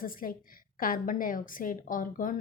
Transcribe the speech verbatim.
like carbon dioxide, argon